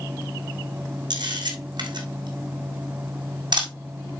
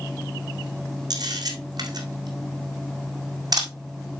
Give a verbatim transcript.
(no speech)